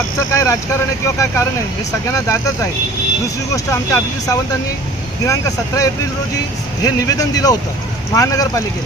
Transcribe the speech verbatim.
मागचं काय राजकारण आहे किंवा काय कारण आहे हे सगळ्यांना ज्ञातच आहे। दुसरी गोष्ट, आमच्या अभिजित सावंतांनी दिनांक सतरा एप्रिल रोजी हे निवेदन दिलं होतं महानगरपालिकेला,